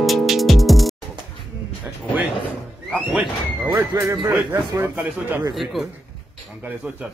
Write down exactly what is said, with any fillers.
Wait. Wait. Wait, wait, wait. Let's wait. Wait.